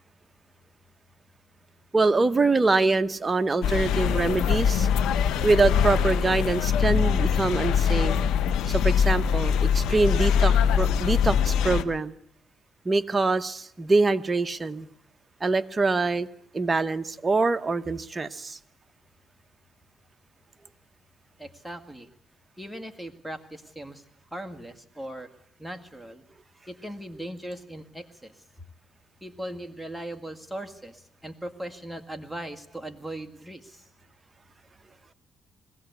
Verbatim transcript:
While over reliance on alternative remedies without proper guidance can become unsafe. So, for example, extreme detox, pro- detox program may cause dehydration, electrolyte imbalance, or organ stress. Exactly. Even if a practice seems harmless or natural, it can be dangerous in excess. People need reliable sources and professional advice to avoid risks.